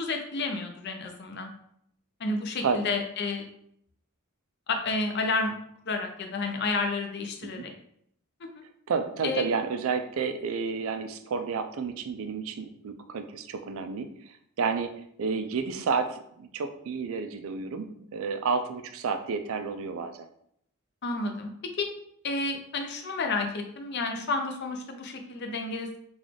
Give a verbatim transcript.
etkilemiyordur en azından. Hani, bu Hayır. şekilde, eee, a eee, alarm kurarak ya da, hani, ayarları değiştirerek. Hı hı. Tabii, tabii, tabii. Eee Yani, özellikle, eee, yani, spor da yaptığım için benim için uyku kalitesi çok önemli. Yani, eee, yedi saat çok iyi derecede uyurum. Eee, altı buçuk saat de yeterli oluyor bazen. Anladım. Peki, eee, hani, şunu merak ettim, yani, şu anda sonuçta bu şekilde dengeniz